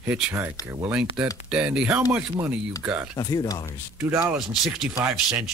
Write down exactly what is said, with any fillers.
Hitchhiker. Well, ain't that dandy. How much money you got? A few dollars. Two dollars and sixty-five cents.